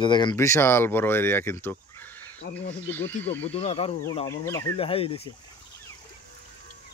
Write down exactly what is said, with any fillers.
দেখেন বিশাল বড় এরিয়া কিন্তু গতি কম আমার মনে হইলে হাই দিছে